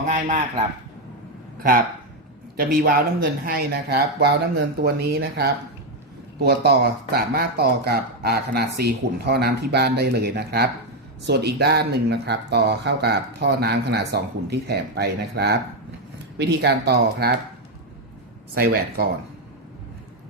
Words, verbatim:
ง่ายมากครับครับจะมีวาล์วน้ำเงินให้นะครับวาล์วน้ำเงินตัวนี้นะครับตัวต่อสามารถต่อกับขนาดสี่หุ่นท่อน้ำที่บ้านได้เลยนะครับส่วนอีกด้านหนึ่งนะครับต่อเข้ากับท่อน้ำขนาดสองหุ่นที่แถมไปนะครับวิธีการต่อครับใส่แหวนก่อน